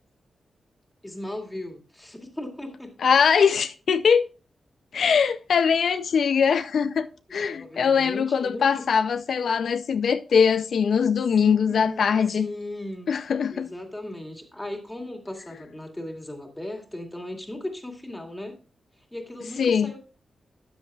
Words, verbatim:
Smallville. Ai, sim, é bem antiga. É uma Eu novela bem lembro quando antiga mesmo. passava, sei lá, no S B T, assim, nos domingos à Sim, tarde. sim, exatamente. Aí, como passava na televisão aberta, então a gente nunca tinha um final, né? E aquilo nunca Sim. saiu.